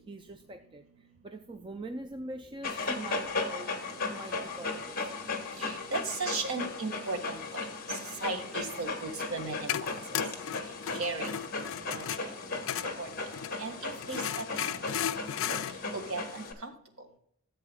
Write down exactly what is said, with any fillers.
he's respected. But if a woman is ambitious, she might be she might be tolerated. That's such an important point. Society still puts women in boxes. Caring, supporting, and if they step out, people get uncomfortable.